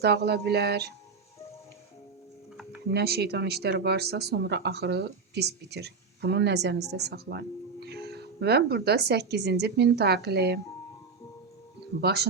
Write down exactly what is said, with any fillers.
dağıla bilər. Nə şeytan işlər varsa sonra axırı pis bitir. Bunu nəzərinizdə saxlayın. Və burada səkkizinci pentakley. Başın